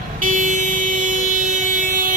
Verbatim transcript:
(no speech)